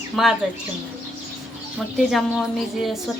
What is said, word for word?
माझा छंद. मग त्याच्यामुळं मी जे स्वतः